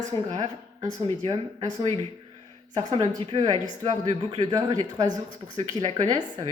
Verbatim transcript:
Un son grave, un son médium, un son aigu. Ça ressemble un petit peu à l'histoire de Boucle d'Or et les trois ours pour ceux qui la connaissent, avec